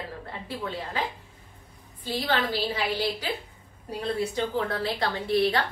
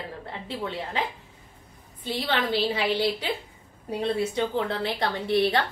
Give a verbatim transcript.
അടിപൊളിയാണ്. സ്ലീവ് ആണ് main highlight. നിങ്ങൾ റീസ്റ്റോക്ക് കൊണ്ടുവന്നേ കമന്റ് ചെയ്യുക.